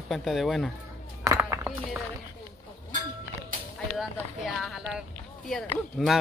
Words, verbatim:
Cuenta de buena. Aquí, mira, ayudando aquí a jalar piedra. Nada.